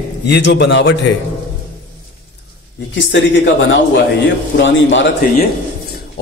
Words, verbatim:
ये जो बनावट है ये किस तरीके का बना हुआ है, ये पुरानी इमारत है ये,